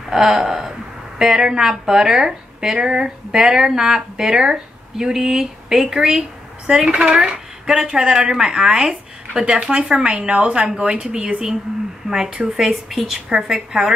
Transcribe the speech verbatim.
uh, Better Not Butter, Bitter, Better Not Bitter Beauty Bakery setting powder. I'm gonna try that under my eyes, but definitely for my nose, I'm going to be using my Too Faced Peach Perfect powder.